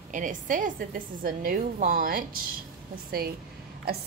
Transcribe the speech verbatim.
And it says that this is a new launch. Let's see, a